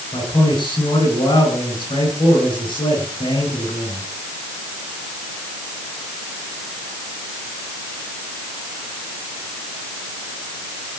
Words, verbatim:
My pony snorted wildly and sprang forward as the sled banged again.